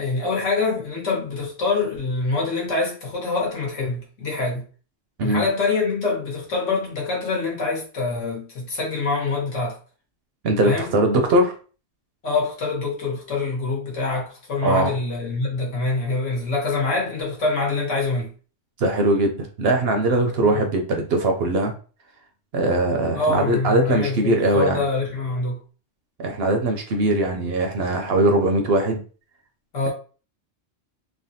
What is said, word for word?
يعني اول حاجه ان انت بتختار المواد اللي انت عايز تاخدها وقت ما تحب، دي حاجه. الحاجه مم. التانية ان انت بتختار برضو الدكاتره اللي انت عايز ت- تسجل معاهم المواد بتاعتك. انت اللي فاهم؟ بتختار الدكتور؟ اه، بتختار الدكتور، بتختار الجروب بتاعك، بتختار ميعاد اه، ال- الماده كمان، يعني هو بينزل لها كذا ميعاد، انت بتختار الميعاد اللي انت عايزه منه. ده حلو جدا. لا احنا عندنا دكتور واحد بيبقى للدفعة كلها. آه احنا اه، عدد عددنا احنا مش كبير قوي الحوار يعني. ده رخم أوي عندكم. احنا عددنا مش كبير يعني، احنا حوالي أربعمائة واحد. اه،